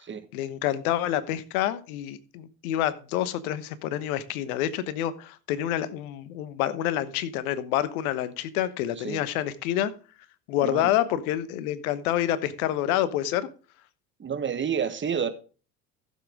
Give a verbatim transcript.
Sí. Le encantaba la pesca y iba dos o tres veces por año a Esquina. De hecho, tenía, tenía una, un- un bar- una lanchita, no era un barco, una lanchita que la tenía Sí. allá en Esquina, Ujú. guardada, porque él le encantaba ir a pescar dorado, ¿puede ser? No me digas, sí,